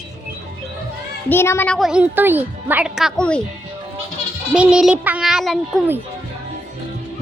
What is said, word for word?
Di naman ako into eh. Marka ko eh. Binili pangalan ko eh.